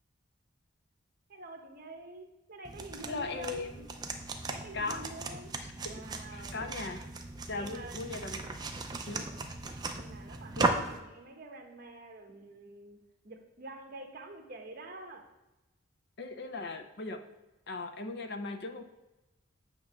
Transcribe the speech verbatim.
Hello chị Nhi, cái này cái gì? Hello em. Có. Có nè. Giờ muốn mua nhà mình. Mấy cái ranma rồi giật gân cây cấm của chị đó. Ý, ý là bây giờ à, em muốn nghe ranma trước không?